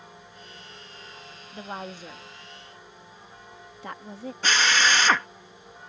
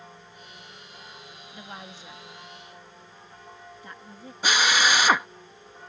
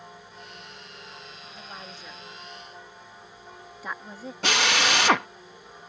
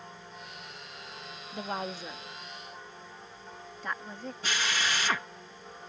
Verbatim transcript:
the visor. That was it.